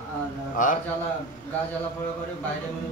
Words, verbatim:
আর গা জ্বালা গা জ্বালা পড়া করে বাইরে